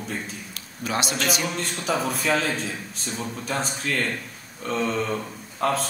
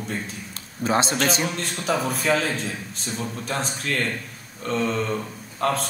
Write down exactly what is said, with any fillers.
obiectiv. Vreau să găsim? Vom discuta, vor fi alegeri, se vor putea înscrie uh, absolut